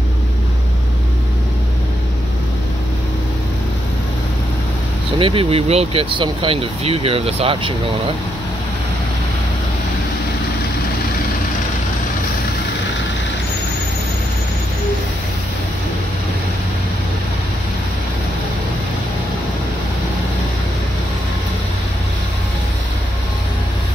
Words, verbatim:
So maybe we will get some kind of view here of this action going on.